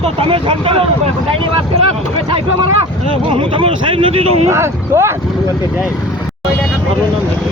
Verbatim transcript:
તો તમે સરકારો બધાની વાત કરો તમે સાહેબ મારા હું તમારો સાહેબ નથી તો હું તો મારું નામ